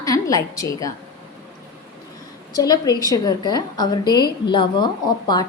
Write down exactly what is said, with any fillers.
And like ചെയ്യുക. ചില പ്രേക്ഷകർക്ക് അവരുടെ ലവർ ഓർ പാർട്ട്ണർ